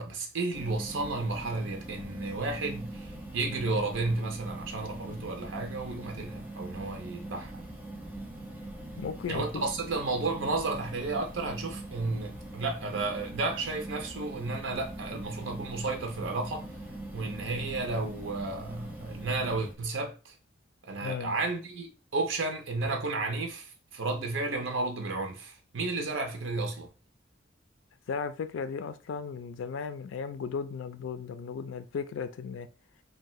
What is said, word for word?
بس ايه اللي وصلنا للمرحله ديت ان واحد يجري ورا بنت مثلا عشان رفضته ولا حاجه ويقوم قاتلها او ان هو يذبحها؟ ممكن لو انت بصيت للموضوع بنظره تحليليه اكتر هتشوف ان لا، ده ده شايف نفسه ان انا لا، المفروض اكون مسيطر في العلاقه، وان هي لو ان انا لو اتسبت انا مم. عندي اوبشن ان انا اكون عنيف في رد فعلي وان انا ارد بالعنف. مين اللي زرع الفكره دي اصلا؟ زرع الفكرة دي أصلا من زمان، من أيام جدودنا جدودنا جدودنا. الفكرة إن